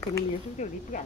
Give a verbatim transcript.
그는 예술적으로 이쁘게 안